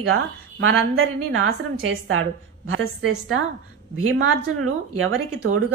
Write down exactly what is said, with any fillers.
మనందరినీ నాశనం చేస్తాడు. భరతశ్రేష్ఠ, భీమార్జునులు ఎవరికి తోడుగా